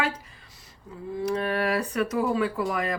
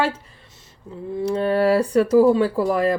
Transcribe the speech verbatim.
Святого Миколая